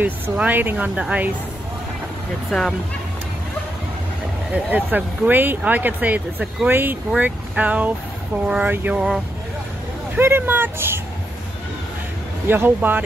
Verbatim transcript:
Sliding on the ice. It's um it's a great, I can say it's a great workout for your pretty much your whole body.